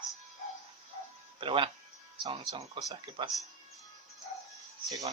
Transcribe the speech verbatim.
Pero bueno, son, son cosas que pasan. Se